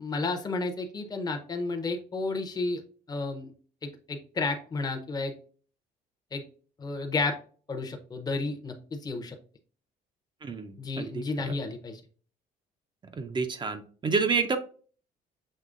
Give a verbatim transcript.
मला असं म्हणायचं आहे, की त्या नात्यांमध्ये थोडीशी अ, एक एक क्रॅक म्हणा किंवा एक एक अ, गॅप पडू शकतो. दरी नक्कीच येऊ शकते. हं, जी अगदी जी खरं. नाही आली पाहिजे. अगदी छान. म्हणजे तुम्ही एकदा